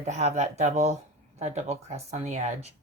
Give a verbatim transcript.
to have that double, that double crust on the edge.